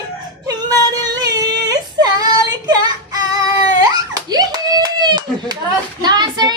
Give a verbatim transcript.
Marilis, halika. Dancer